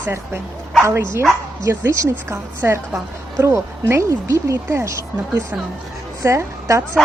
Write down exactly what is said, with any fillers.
церкви. Але є язичницька церква. Про неї в Біблії теж написано. Це та церква.